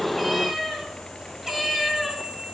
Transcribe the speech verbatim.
(no speech)